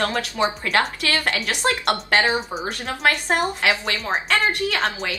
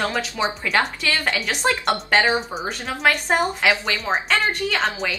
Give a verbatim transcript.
so much more productive and just like a better version of myself. I have way more energy, I'm way